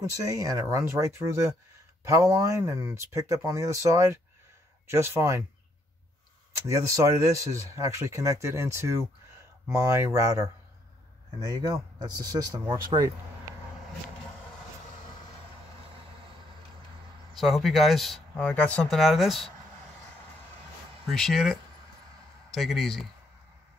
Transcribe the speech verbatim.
frequency, and it runs right through the power line, and it's picked up on the other side just fine. The other side of this is actually connected into my router, and there you go. That's the system. Works great. So I hope you guys uh, got something out of this. Appreciate it. Take it easy.